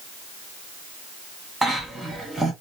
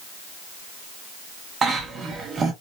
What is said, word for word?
(no speech)